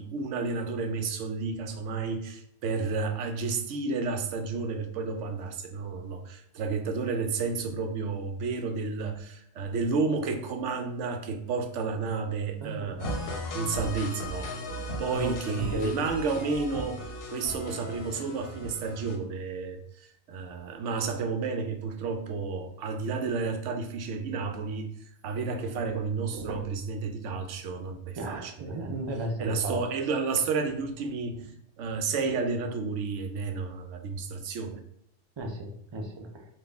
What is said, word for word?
un allenatore messo lì casomai per gestire la stagione per poi dopo andarsene, no, no, no. Traghettatore nel senso proprio vero del, uh, dell'uomo che comanda, che porta la nave uh, in salvezza, no? Poi che rimanga o meno, questo lo sapremo solo a fine stagione, uh, ma sappiamo bene che purtroppo, al di là della realtà difficile di Napoli, avere a che fare con il nostro presidente di calcio non è facile. È la, sto è la storia degli ultimi uh, sei allenatori e ne è una, la dimostrazione. Eh sì, eh sì.